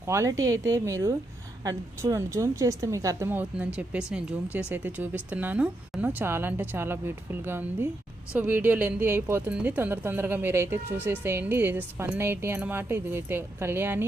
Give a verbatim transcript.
Quality అయితే మీరు చూడండి, జూమ్ చేస్తే మీకు అర్థమవుతుందని చెప్పేసి నేను జూమ్ చేసి అయితే చూపిస్తున్నాను. చాలా అంటే చాలా బ్యూటిఫుల్గా ఉంది. సో వీడియో లెంతీ అయిపోతుంది, తొందర తొందరగా మీరైతే చూసేసేయండి. ఇది స్పన్ నైటీ అనమాట. ఇది అయితే కళ్యాణి